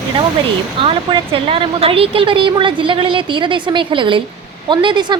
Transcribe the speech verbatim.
ഇടവം വരെയും ആലപ്പുഴ ചെല്ലാനം മുതൽ അഴീക്കൽ വരെയുമുള്ള ജില്ലകളിലെ തീരദേശ മേഖലകളിൽ ഒന്നേ ദശാംശം